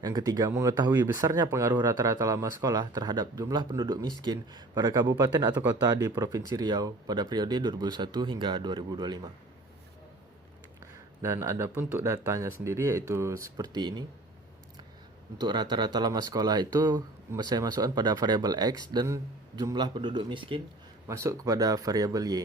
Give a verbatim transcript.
Yang ketiga, mengetahui besarnya pengaruh rata-rata lama sekolah terhadap jumlah penduduk miskin pada kabupaten atau kota di Provinsi Riau pada periode dua ribu satu hingga dua ribu dua puluh lima. Dan ada pun untuk datanya sendiri yaitu seperti ini. Untuk rata-rata lama sekolah itu saya masukkan pada variabel X dan jumlah penduduk miskin masuk kepada variabel Y.